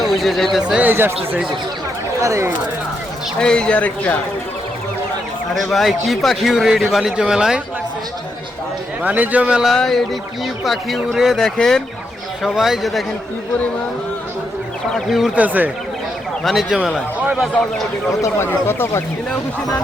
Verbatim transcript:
বুঝে যাইতেছে, এই যে আসতেছে, এই যে আরে এই যে আরেকটা। আরে ভাই কি পাখি উড়ে এটি বাণিজ্য মেলায়, বাণিজ্য মেলায় এটি কি পাখি উড়ে দেখেন সবাই, যে দেখেন কি পরিমাণ পাখি উড়তেছে বাণিজ্য মেলায়। কত পাখি, কত পাখি।